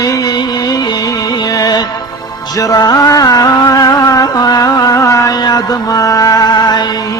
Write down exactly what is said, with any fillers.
جرايا دماي